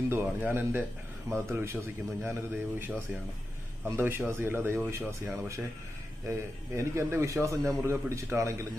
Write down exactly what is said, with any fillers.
ഹിന്ദുവാണ്. ഞാൻ എൻ്റെ മതത്തിൽ വിശ്വസിക്കുന്നു. ഞാനൊരു ദൈവവിശ്വാസിയാണ്. അന്ധവിശ്വാസിയല്ല, ദൈവവിശ്വാസിയാണ്. പക്ഷേ എനിക്ക് എൻ്റെ വിശ്വാസം ഞാൻ മുറുകെ പിടിച്ചിട്ടാണെങ്കിലും